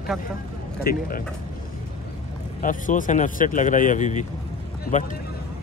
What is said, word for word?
ठीक ठाक। अफसोस एंड अपसेट लग रहा है अभी भी, बट